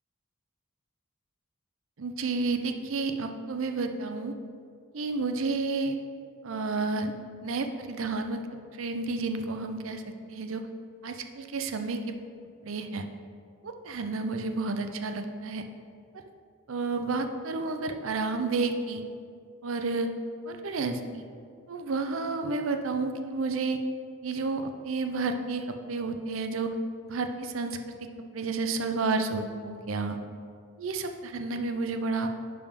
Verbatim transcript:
जी, देखिए आपको मैं बताऊँ कि मुझे अ, नए परिधान मतलब ट्रेंडी जिनको हम कह सकते हैं, जो आजकल के समय के कपड़े हैं, वो पहनना मुझे बहुत अच्छा लगता है। पर अ, बात करूँ अगर आरामदेह की और कॉन्फिडेंस की, तो वह मैं बताऊँ कि मुझे ये जो अपने भारतीय कपड़े होते हैं, जो भारतीय सांस्कृतिक कपड़े जैसे सलवार सूट हो गया, ये सब पहनने में मुझे बड़ा